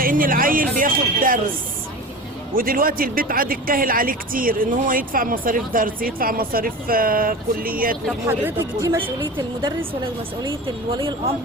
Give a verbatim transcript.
ان العيل بياخد درس، ودلوقتي البيت عاد اتكهل عليه كتير ان هو يدفع مصاريف درس، يدفع مصاريف كليات. طب حضرتك دي مسؤوليه المدرس ولا مسؤوليه ولي الامر؟